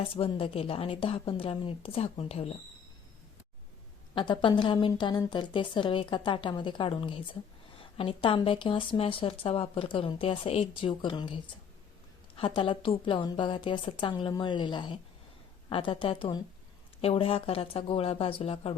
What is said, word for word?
Gas बंद केला आणि दहा पंधरा मिनिट झाकून ठेवलं. आता पंधरा मिनिटानंतर ते सर्व एका ताटामध्ये काढून घ्यायचं आणि तांब्या किंवा स्मॅशरचा वापर करून ते असं एकजीव करून घ्यायचं. हाताला तूप लावून बघा ते असं चांगलं मळलेलं आहे. आता त्यातून एवढ्या आकाराचा गोळा बाजूला काढून